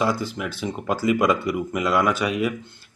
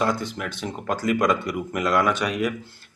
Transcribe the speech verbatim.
साथ इस मेडिसिन को पतली परत के रूप में लगाना चाहिए।